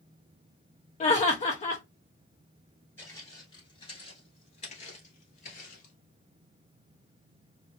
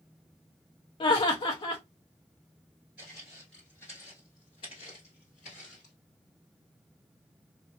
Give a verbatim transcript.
(no speech)